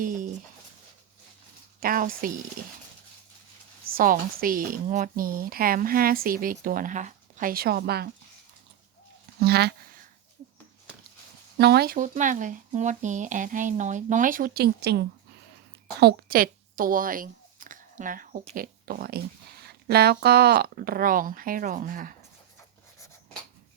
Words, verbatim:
เก้าสี่สองสี่งวดนี้แถมห้าสี่ไปอีกตัวนะคะใครชอบบ้างนะคะน้อยชุดมากเลยงวดนี้แอดให้น้อยน้อยชุดจริงๆหกเจ็ดตัวเองนะหกเจ็ดตัวเองแล้วก็รองให้รองนะคะ